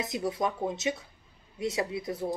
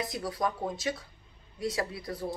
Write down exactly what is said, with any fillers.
Красивый флакончик, весь облитый золотом.